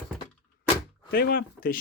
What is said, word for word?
Tai va, tai